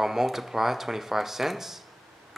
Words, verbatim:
I'll multiply twenty-five cents